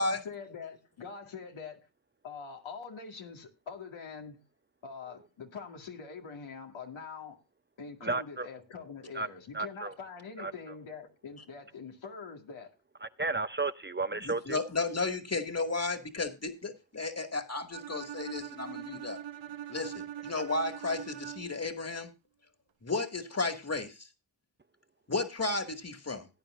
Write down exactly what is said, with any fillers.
God said that God said that uh, all nations other than uh, the promised seed of Abraham are now included as covenant heirs. You not cannot true. find anything that in, that infers that. I can. I'll show it to you. Want me to show it to you? No, no, no, you can't. You know why? Because th th I'm just going to say this, and I'm going to mute up. Listen, you know why Christ is the seed of Abraham? What is Christ's race? What tribe is he from?